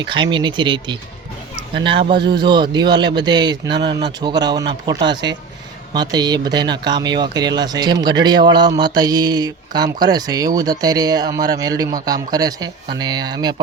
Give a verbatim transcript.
ખામી નથી રહેતી. અને આ બાજુ જો દિવાલે બધે નાના નાના છોકરાઓના ફોટા છે. માતાજીએ બધાના કામ એવા કરેલા છે. જેમ ગઢડિયાવાળા માતાજી કામ કરે છે એવું જ અત્યારે અમારા મેલડીમાં કામ કરે છે. અને અમે